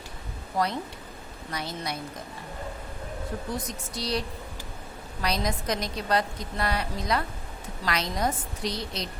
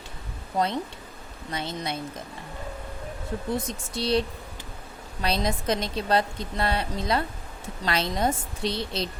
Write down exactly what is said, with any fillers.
Point nine nine करना है। सो to sixty eight minus करने के बाद कितना मिला, माइनस थ्री एट